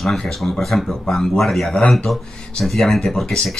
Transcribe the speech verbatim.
personajes como por ejemplo Vanguardia Taranto, sencillamente porque se